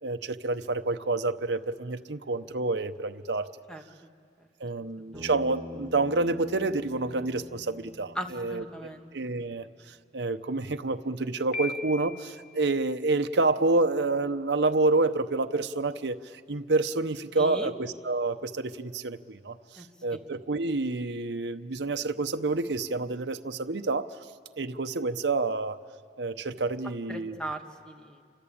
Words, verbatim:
ehm, cercherà di fare qualcosa per per venirti incontro e per aiutarti. Certo, certo. Ehm, diciamo, da un grande potere derivano grandi responsabilità, ehm, Assolutamente. e, ehm, come come appunto diceva qualcuno, e e il capo, ehm, al lavoro è proprio la persona che impersonifica, ehm, Sì. questa questa definizione qui, no, Eh ehm, sì. per cui bisogna essere consapevoli che si hanno delle responsabilità e di conseguenza, ehm, cercare di Attrezzarsi di